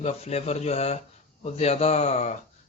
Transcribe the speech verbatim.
का फ्लेवर जो है वो ज़्यादा